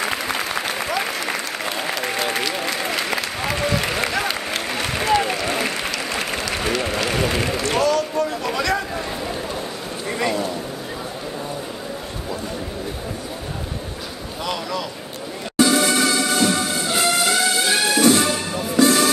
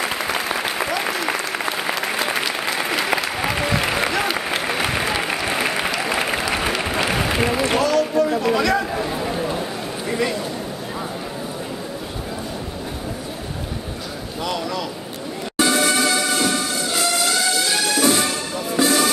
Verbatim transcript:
movimiento, variante. Y me... No, no.